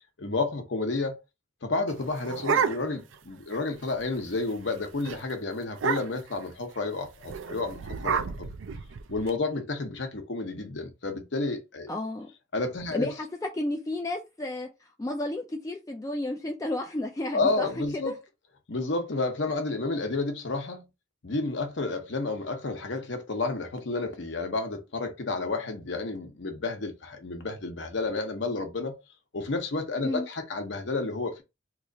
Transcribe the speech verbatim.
المواقف الكوميدية، فباقعد أطبّقها لنفسي باقول الراجل الراجل طلع عينه إزاي وبقى ده كل حاجة بيعملها كل أمّا يطلع من حُفرة يُقع في حُفرة، يُقع من حُفرة، يُقع من حُفرة، والموضوع متاخد بشكل كوميدي جدًا، فبالتالي آآ آه، قلبتها على نفسي. بيحسّسك إن في ناس مظاليم كتير في الدنيا مش أنت لوحدك يعني آه صح كده؟ بالضبط، بالضبط، فأفلام عادل إمام القديمة دي بصراحة، دي من أكتر الأفلام أو من أكتر الحاجات اللي هي بتطلّعني من الإحباط اللي أنا فيه، يعني باقعد أتفرّج كده على واحد يا عيني متبهدل في ح متبهدل بهدلة ما يعلم بيها إلّا ربنا، وفي نفس الوقت أنا إمم. باضحك على البهدلة اللي هو فيها.